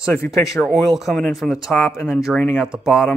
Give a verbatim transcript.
So if you picture oil coming in from the top and then draining out the bottom,